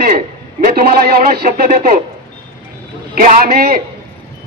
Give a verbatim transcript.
मी तुम्हाला एवढा शब्द देतो की आम्ही